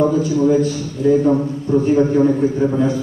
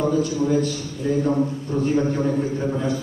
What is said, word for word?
Onda ćemo već redom prozivati one koji treba nešto